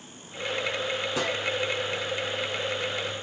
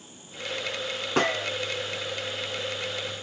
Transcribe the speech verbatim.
(no speech)